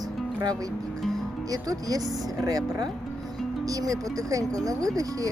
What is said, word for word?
правий бік. І тут є ребра. І ми потихеньку на видохі